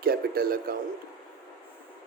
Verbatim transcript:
capital account,